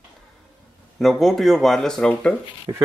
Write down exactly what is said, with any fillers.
Now go to your wireless router. If